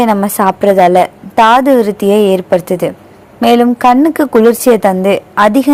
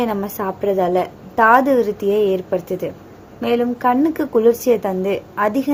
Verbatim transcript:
நம்ம சாப்பிட்றதால தாது விருத்தியை ஏற்படுத்துது. மேலும் கண்ணுக்கு குளிர்ச்சியை தந்து அதிக